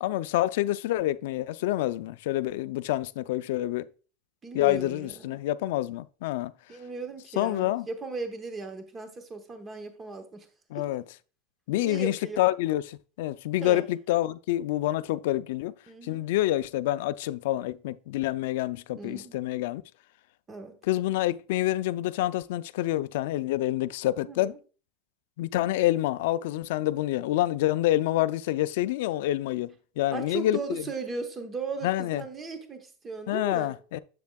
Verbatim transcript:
Ama bir salçayı da sürer ekmeğe ya. Süremez mi? Şöyle bir bıçağın üstüne koyup şöyle bir yaydırır Bilmiyorum üstüne. ya. Yapamaz mı? Ha. Bilmiyorum ki ya. Sonra Yapamayabilir yani. Prenses olsam ben yapamazdım. evet. Bir Niye ilginçlik yapıyor? daha geliyor. şi- Evet, şu bir He. gariplik daha var ki bu bana çok garip geliyor. Hı hı. Şimdi diyor ya işte ben açım falan, ekmek dilenmeye gelmiş, Hı kapıya hı. istemeye gelmiş. Evet. Kız buna ekmeği verince bu da çantasından çıkarıyor bir tane elinde, ya da elindeki sepetten. Hı. Bir tane elma. Al kızım sen de bunu ye. Ulan canında elma vardıysa yeseydin ya o elmayı. Yani Ay niye çok gelip doğru söylüyorsun. Doğru. yani Kızdan niye ekmek istiyorsun, he, değil mi? e,